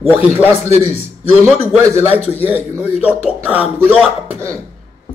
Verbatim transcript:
working class ladies, you know the words they like to hear. You know, you just talk calm, you go just happen.